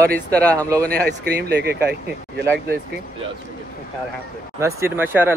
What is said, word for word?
और इस तरह हम लोगों ने आइसक्रीम लेके खाई। You like the ice cream? मस्जिद मशार